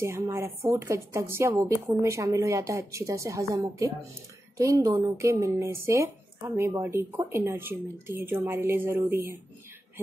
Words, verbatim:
इससे हमारा फूड का जो तग़ज़िया वो भी खून में शामिल हो जाता है, अच्छी तरह से हज़म होके। तो इन दोनों के मिलने से हमें बॉडी को एनर्जी मिलती है जो हमारे लिए ज़रूरी है।